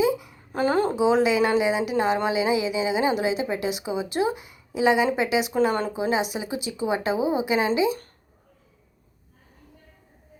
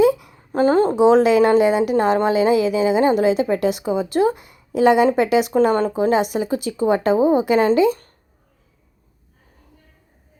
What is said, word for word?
మనం గోల్డ్ అయినా లేదంటే నార్మల్ అయినా ఏదైనా కానీ అందులో అయితే పెట్టేసుకోవచ్చు. ఇలా కానీ పెట్టేసుకున్నాం అనుకోండి అస్సలకు చిక్కు పట్టవు. ఓకేనండి.